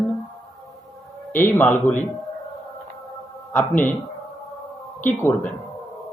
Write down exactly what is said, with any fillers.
এই মালগুলি আপনি কি করবেন?